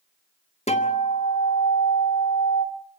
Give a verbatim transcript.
(no speech)